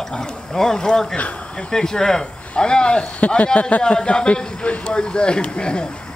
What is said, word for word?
Norm's working. Get a picture of it. I got it. I got it. I got magic tricks for you, Dave.